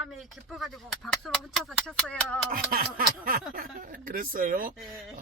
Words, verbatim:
마음이 기뻐가지고 박수로 훔쳐서 쳤어요. 그랬어요? 네.